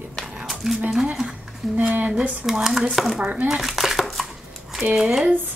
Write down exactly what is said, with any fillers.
Get that out in a minute. And then this one, this compartment is